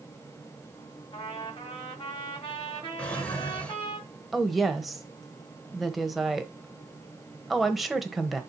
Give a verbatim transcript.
Oh, yes. That is, I. Oh, I'm sure to come back.